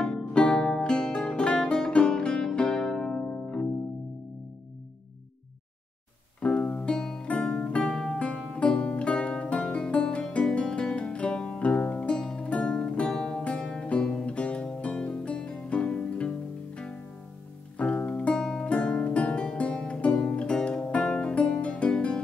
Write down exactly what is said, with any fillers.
(no speech)